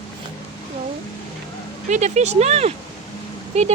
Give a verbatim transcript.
Feed the fish na.